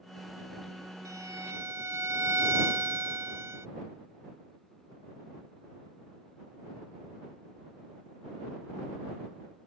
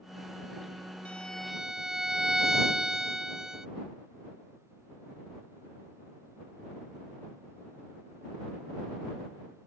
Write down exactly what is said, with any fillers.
(no speech)